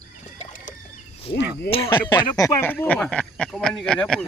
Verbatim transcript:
Uy, muak depan-depan kau buang. Kau mandi kat dapur.